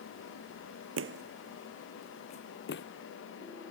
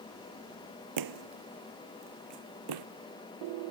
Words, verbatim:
(no speech)